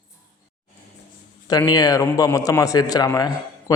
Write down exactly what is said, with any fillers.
தண்ணியை ரொம்ப மொத்தமாக சேர்த்துடாமல்